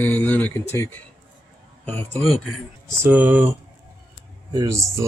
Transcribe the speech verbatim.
And then I can take off the oil pan. So there's the